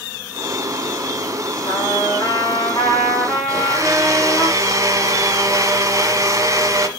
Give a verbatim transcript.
(no speech)